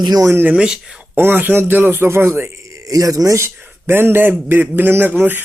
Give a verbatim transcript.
yine oyun demiş. Ondan sonra The Last of Us yazmış. Ben de benimle konuş